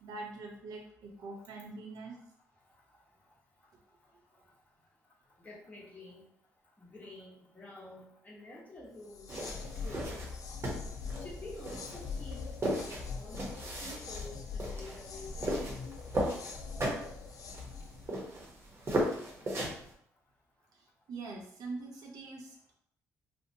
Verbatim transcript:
that reflect eco friendliness. Definitely green, brown, and natural tools should be also keep almost simple and relatable. Yes, simplicity is